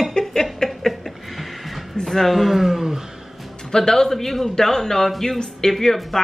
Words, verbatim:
So for those of you who don't know, if you if you're